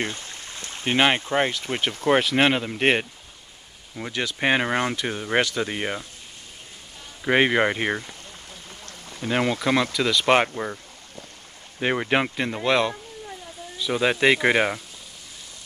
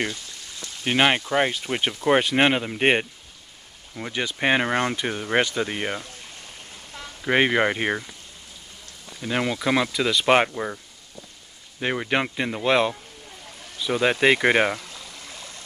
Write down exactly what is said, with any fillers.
to deny Christ, which of course none of them did. And we'll just pan around to the rest of the uh, graveyard here, and then we'll come up to the spot where they were dunked in the well so that they could uh,